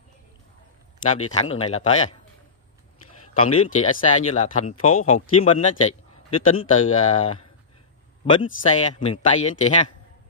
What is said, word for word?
Đó, đi thẳng đường này là tới rồi. Còn nếu anh chị ở xa như là thành phố Hồ Chí Minh đó chị, nếu tính từ uh, bến xe miền Tây anh chị ha,